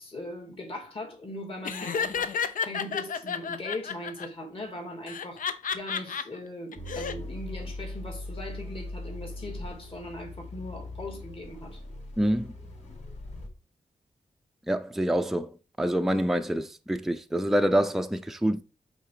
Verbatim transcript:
äh, gedacht hat, nur weil man kein gutes Geld-Mindset hat, ne? Weil man einfach gar nicht äh, also irgendwie entsprechend was zur Seite gelegt hat, investiert hat, sondern einfach nur rausgegeben hat. Mhm. Ja, sehe ich auch so. Also Money Mindset ist wirklich, das ist leider das, was nicht geschult